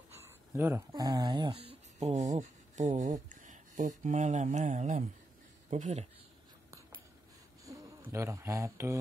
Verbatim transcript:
Doro, ayo, pup, pup, pup malam-malam, pup sudah. Dorong satu.